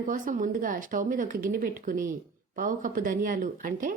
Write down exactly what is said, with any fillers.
దానికోసం ముందుగా స్టవ్ మీద ఒక గిన్నె పెట్టుకుని పావు కప్పు ధనియాలు అంటే